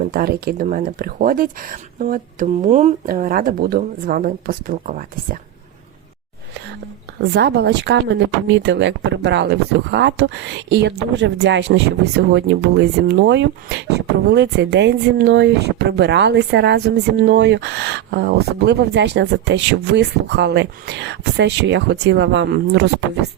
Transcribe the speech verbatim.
коментар, який до мене приходить. От, тому рада буду з вами поспілкуватися. За балачками не помітили, як прибирали всю хату, і я дуже вдячна, що ви сьогодні були зі мною, що провели цей день зі мною, що прибиралися разом зі мною. Особливо вдячна за те, що вислухали все, що я хотіла вам розповісти.